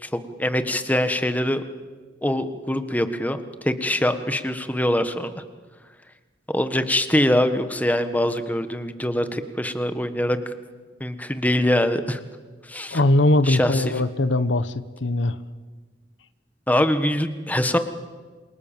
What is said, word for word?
çok emek isteyen şeyleri o grup yapıyor. Tek kişi yapmış gibi sunuyorlar sonra. Olacak iş değil abi, yoksa yani bazı gördüğüm videolar tek başına oynayarak mümkün değil yani. Anlamadım tam Şahsi olarak neden bahsettiğini. Abi bir hesap